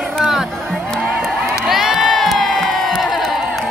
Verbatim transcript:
Berat.